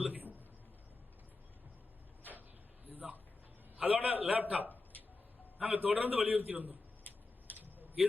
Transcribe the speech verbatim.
இதுதான் அதோட லேப்டாப் நாங்க தொடர்ந்து வலியுறுத்தி வந்தோம்.